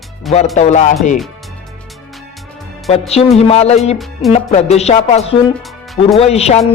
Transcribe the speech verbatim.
वर्तवला आहे। पश्चिम हिमालयी प्रदेशापासून पूर्व ईशान्य